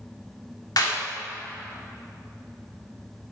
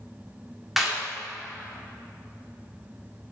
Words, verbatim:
(no speech)